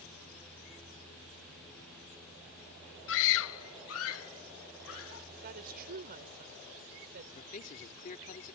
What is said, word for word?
That is true, my son. Your face is as clear cut as a